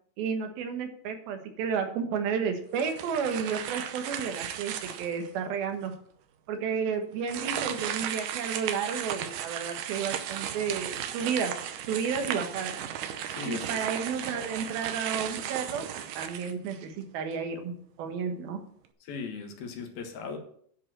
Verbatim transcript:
y no tiene un espejo, así que le va a componer el espejo y otras cosas de la aceite que está regando. Porque bien dices, de un viaje algo largo, la verdad que hay bastante subidas, subidas y bajadas. Y para irnos a entrar a un cerro, también necesitaría ir un poco bien, ¿no? Sí, es que sí es pesado.